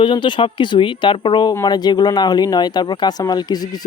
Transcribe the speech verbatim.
পর্যন্ত সব কিছুই, তারপরও মানে যেগুলো না হলেই নয়। তারপর কাঁচামাল কিছু কিছু